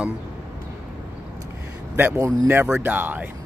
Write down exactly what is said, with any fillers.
that will never die.